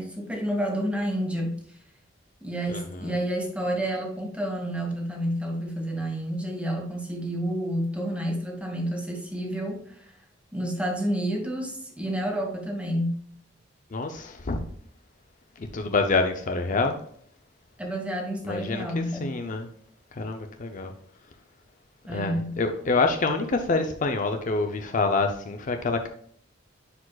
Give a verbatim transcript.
super inovador na Índia. E, a, uhum. e aí a história é ela contando, né, o tratamento que ela foi fazer na Índia e ela conseguiu tornar esse tratamento acessível nos Estados Unidos e na Europa também. Nossa! E tudo baseado em história real? É baseado em história Imagino real. Imagino que é. sim, né? Caramba, que legal. É. É, eu, eu acho que a única série espanhola que eu ouvi falar assim foi aquela